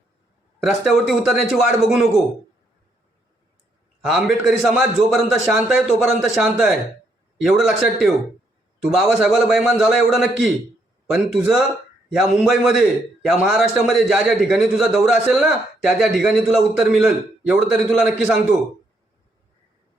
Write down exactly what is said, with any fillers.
रस्त्यावरती उतरण्याची वाट बघू नको. हा आंबेडकरी समाज जोपर्यंत शांत आहे तोपर्यंत शांत आहे, एवढं लक्षात ठेव. तू बाबासाहेबाला बैमान झाला एवढं नक्की, पण तुझं या मुंबईमध्ये या महाराष्ट्रामध्ये ज्या ज्या ठिकाणी तुझा दौरा असेल ना त्या त्या ठिकाणी तुला उत्तर मिळेल, एवढं तरी तुला नक्की सांगतो.